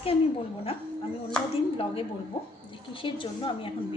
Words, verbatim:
আমি বলবো না, আমি অন্য দিন ব্লগে বলবো যে কিসের জন্য আমি এখন